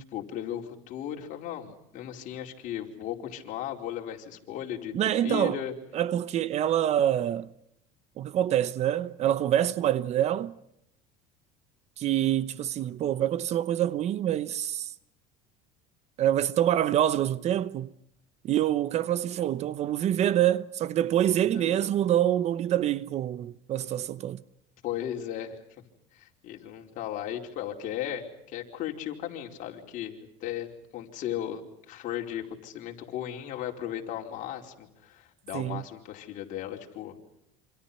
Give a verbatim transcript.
Tipo, prever o futuro e falar, não, mesmo assim, acho que vou continuar, vou levar essa escolha de ter Né, então, filho. é porque ela. O que acontece, né? Ela conversa com o marido dela, que, tipo assim, pô, vai acontecer uma coisa ruim, mas é, vai ser tão maravilhosa ao mesmo tempo. E o cara fala assim, pô, então vamos viver, né? Só que depois ele mesmo não, não lida bem com a situação toda. Pois é. Ele não tá lá e, tipo, ela quer, quer curtir o caminho, sabe? Que até acontecer o que for de acontecimento ruim, ela vai aproveitar ao máximo, dar o Sim. máximo pra filha dela, tipo.